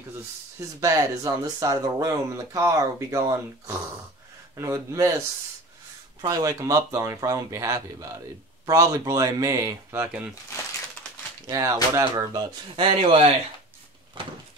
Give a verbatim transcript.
because his bed is on this side of the room, and the car would be going, and it would miss. Probably wake him up though, and he probably wouldn't be happy about it. He'd probably blame me. Fucking, yeah, whatever. But anyway,